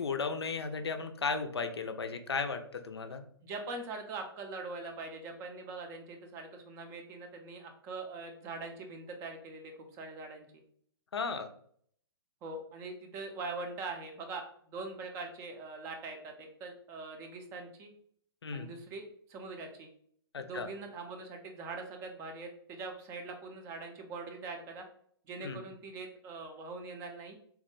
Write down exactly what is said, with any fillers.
ओढावू नये यासाठी आपण काय उपाय केला पाहिजे? काय वाटतं तुम्हाला? जपानसारखं अक्कल लढवायला पाहिजे. जपाननी बघा त्यांच्या इथं सारखं सुनामी येते ना, त्यांनी अख्खं अ, झाडांची भिंत तयार केलेली आहे खूप साऱ्या झाडांची. हां. हो आणि तिथं वाळवंट आहे. बघा दोन प्रकारचे अ, लाटा येतात. एक तर अ, रेगिस्तानची आणि हं. दुसरी समुद्राची. तर अच्छा. दोघींना थांबवण्यासाठी झाडं सगळ्यात भारी आहेत. त्याच्या साईडला पूर्ण झाडांची बाउंडरी तयार करा. हं. जेणेकरून ती रेत अ, वाहून येणार नाही